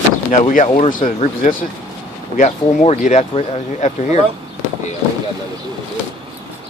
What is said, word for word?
You know, we got orders to repossess it. We got four more to get after after here. Hello? Yeah, we got nothing to do with it.